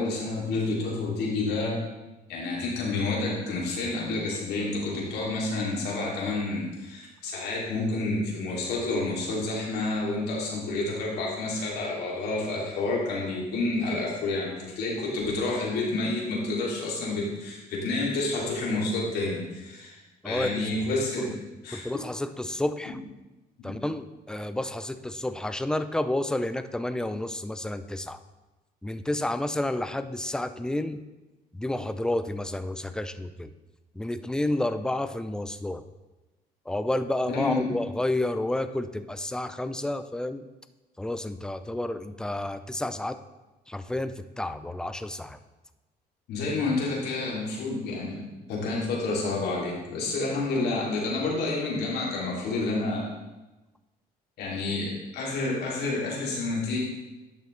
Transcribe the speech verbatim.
بس أنا فضلت تروح وتيجي ده، يعني أكيد كان بيموتك نفسيا قبل جسديا. أنت كنت بتقعد مثلا سبع تمن ساعات ممكن في المواصلات لو المواصلات زحمة، وأنت أصلا كليتك أربع خمس ساعات على بعضها، فالحوار كان بيكون على آخره. يعني تلاقيك كنت بتروح البيت ميت، ما بتقدرش أصلا بت... بتنام تصحى تروح المواصلات تاني. اه يعني بس كنت كنت بصحى ستة الصبح. تمام، أه بصحى ستة الصبح عشان اركب واوصل هناك تمانية ونص مثلا تسعة. من تسعة مثلا لحد الساعة اتنين دي محاضراتي مثلا وسكاشن وكده. من اتنين لأربعة في المواصلات، عقبال بقى ما اقعد أمم، واغير واكل تبقى الساعة خمسة، فاهم؟ خلاص انت يعتبر انت تسع ساعات حرفيا في التعب، ولا عشر ساعات. زي ما قلت لك كده المفروض يعني، فكان فترة صعبة عليك بس الحمد لله عدت. أنا برضه أيام الجامعة كان المفروض إن أنا يعني آخر آخر آخر سنتين